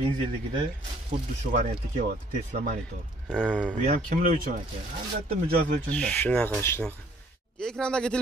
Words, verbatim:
Benzinligida xuddi shu variantda kelyapti, Tesla monitor. Bu ham kimlar uchun aka? Albatta mijozlar uchun-da. Shunaqa, shunaqa. Ekrandagi